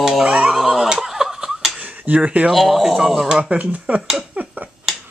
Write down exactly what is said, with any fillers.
Oh. Your hair oh. is on the run.